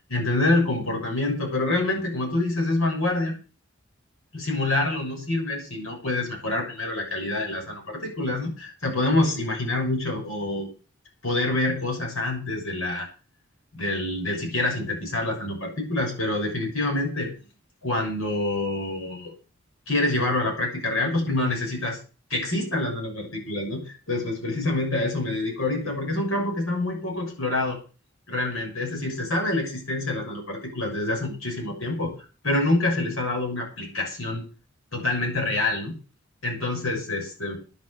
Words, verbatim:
entender el comportamiento, pero realmente, como tú dices, es vanguardia. Simularlo no sirve si no puedes mejorar primero la calidad de las nanopartículas, ¿no? O sea, podemos imaginar mucho o poder ver cosas antes de la, del, del siquiera sintetizar las nanopartículas, pero definitivamente cuando quieres llevarlo a la práctica real, pues primero necesitas que existan las nanopartículas, ¿no? Entonces, pues precisamente a eso me dedico ahorita, porque es un campo que está muy poco explorado realmente. Es decir, se sabe la existencia de las nanopartículas desde hace muchísimo tiempo, pero nunca se les ha dado una aplicación totalmente real, ¿no? Entonces, este,